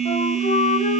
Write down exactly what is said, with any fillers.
(no speech)